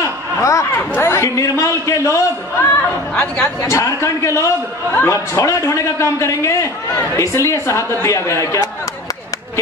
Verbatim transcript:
कि निर्मल के लोग, झारखंड के लोग वह झोला ढोने का काम करेंगे, इसलिए शहादत दिया गया है क्या?